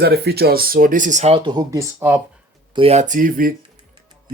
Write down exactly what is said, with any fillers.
These are the features. So this is how to hook this up to your T V.